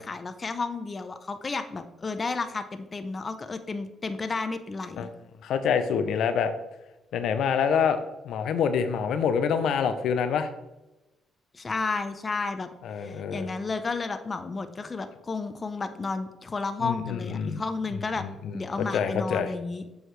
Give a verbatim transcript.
ขายเราแค่ห้องเดียวอะเขาก็อยากแบบเออได้ราคาเต็มๆเนาะเอาก็เออเต็มเต็มก็ได้ไม่เป็นไรอ่ะเข้าใจสูตรนี้แล้วแบบไหนๆมาแล้วก็เหมาให้หมดดิเหมาไม่หมดก็ไม่ต้องมาหรอกฟิลนั้นปะใช่ใช่แบบเออเอออย่างนั้นเลยก็เลยแบบเหมาหมดก็คือแบบคงคงแบบนอนคนละห้องอืมอืมกันเลยอ่ะอีกห้องหนึ่งอืมก็แบบอืมอืมเดี๋ยวเอาเข้าใจหมาไปนอเข้าใจนอะไรอย่างนี้